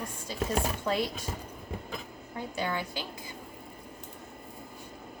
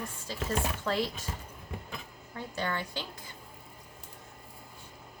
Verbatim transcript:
We'll stick his plate right there, I think.